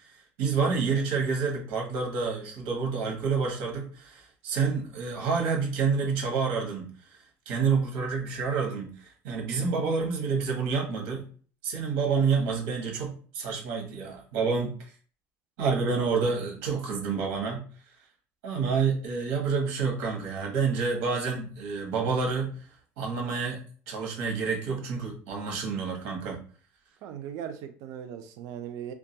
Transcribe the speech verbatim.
Biz var ya yer içer gezerdik parklarda, şurada burada alkole başlardık. Sen e, hala bir kendine bir çaba arardın. Kendini kurtaracak bir şey arardın. Yani bizim babalarımız bile bize bunu yapmadı. Senin babanın yapması bence çok saçmaydı ya. Babam harbi ben orada çok kızdım babana. Ama e, yapacak bir şey yok kanka ya. Bence bazen e, babaları anlamaya çalışmaya gerek yok çünkü anlaşılmıyorlar kanka. Kanka gerçekten öyle aslında yani